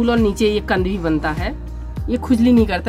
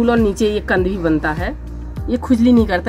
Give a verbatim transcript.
फूल और नीचे ये कंद भी बनता है। ये खुजली नहीं करता।